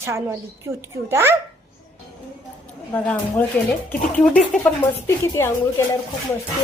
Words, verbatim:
छानवाली cute cute. हा बघा आंघोळ केले, किती क्यूट दिसते, पण मस्ती किती, आंघोळ केल्यावर खूप मस्ती.